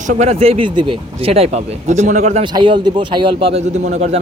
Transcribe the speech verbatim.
দর্শক ভাইরা যে বীজ দিবে সেটাই পাবে। যদি মনে করে আমি শাহিওয়াল দিব শাহিওয়াল পাবে, যদি মনে করে